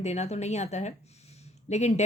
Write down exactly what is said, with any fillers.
देना तो नहीं आता है, लेकिन